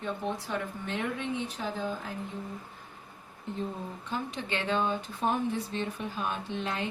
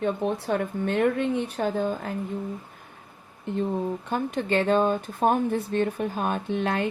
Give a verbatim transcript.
you're both sort of mirroring each other, and you you come together to form this beautiful heart like